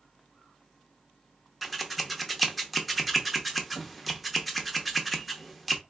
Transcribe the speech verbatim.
(no speech)